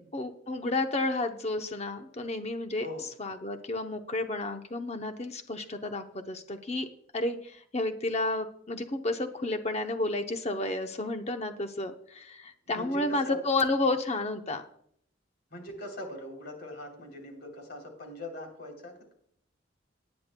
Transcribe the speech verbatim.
उ उघडा तळहात जो असतो ना, तो नेहमी म्हणजे हो. स्वागत किंवा मोकळेपणा किंवा मनातील स्पष्टता दाखवत असतं, की अरे, ह्या व्यक्तीला म्हणजे खूप असं खुलेपणाने बोलायची सवय आहे, असं म्हणतो ना तसं. म्हणजे त्यामुळे माझा कसं? तो अनुभव छान होता. म्हणजे कसा बरं? उघडा तळ हात म्हणजे नेमकं कसा? असा पंजा दाखवायचा का?